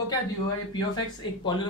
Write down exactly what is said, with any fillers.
तो क्या दिया हुआ है, p of x एक पॉलिनोमियल